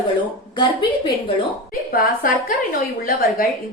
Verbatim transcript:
கர்ப்பிணி பெண்களும் குறிப்பா சர்க்கரை நோய் உள்ளவர்கள்